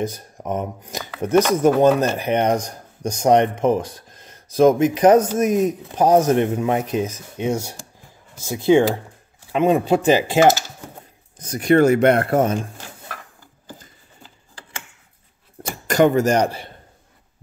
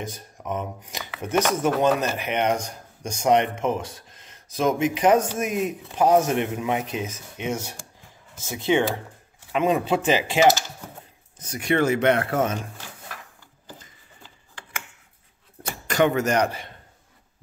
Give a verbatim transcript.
Um, but this is the one that has the side post. So because the positive in my case is secure, I'm going to put that cap securely back on to cover that